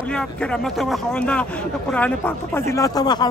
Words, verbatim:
Kuliah kira mata wa hauna Quran Pak fazilat wa